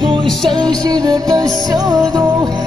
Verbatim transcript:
不熟悉的小洞。